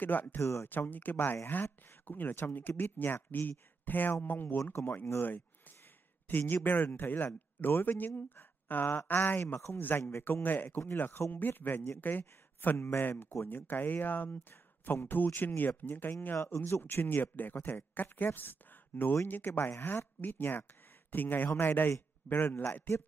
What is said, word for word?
cái đoạn thừa, trong những cái bài hát cũng như là trong những cái beat nhạc đi theo mong muốn của mọi người. Thì như Baron thấy là đối với những uh, ai mà không dành về công nghệ cũng như là không biết về những cái phần mềm của những cái um, phòng thu chuyên nghiệp, những cái uh, ứng dụng chuyên nghiệp để có thể cắt ghép nối những cái bài hát, beat nhạc, thì ngày hôm nay đây Baron lại tiếp